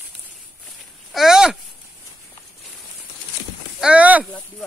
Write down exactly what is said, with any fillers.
Ê ê ê